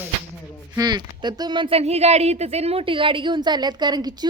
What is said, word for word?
हम्म तर तू म्हणता ही गाडी इथंच आहे, मोठी गाडी घेऊन चालल्यात कारण की